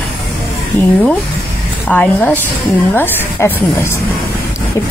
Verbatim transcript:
U R inverse, U inverse, F inverse.